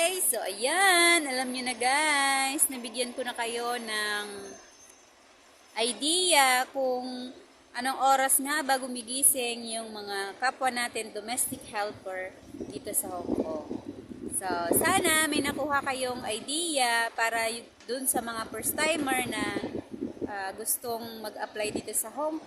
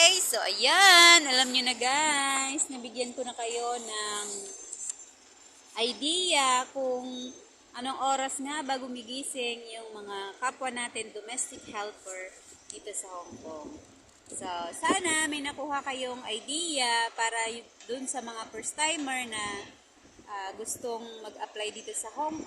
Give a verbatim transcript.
Okay, so ayan, alam nyo na guys, nabigyan ko na kayo ng idea kung anong oras nga ba gumigising yung mga kapwa natin domestic helper dito sa Hong Kong. So, sana may nakuha kayong idea para dun sa mga first timer na uh, gustong mag-apply dito sa Hong